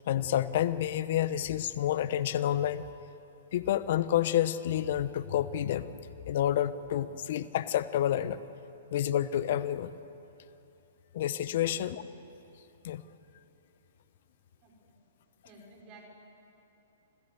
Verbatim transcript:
and certain behavior receives more attention online, people unconsciously learn to copy them in order to feel acceptable and visible to everyone. The situation, yeah.